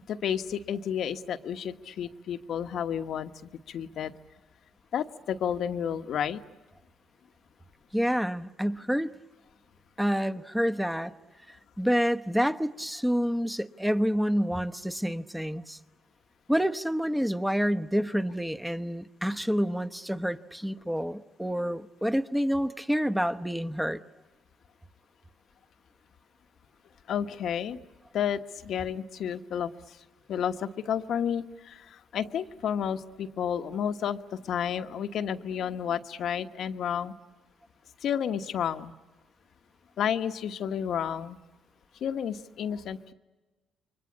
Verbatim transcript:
The basic idea is that we should treat people how we want to be treated. That's the golden rule, right? Yeah, I've heard I've heard that. But that assumes everyone wants the same things. What if someone is wired differently and actually wants to hurt people? Or what if they don't care about being hurt? Okay, that's getting too philosoph- philosophical for me. I think for most people, most of the time, we can agree on what's right and wrong. Stealing is wrong. Lying is usually wrong. Killing is innocent.